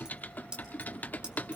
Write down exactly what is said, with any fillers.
(no speech)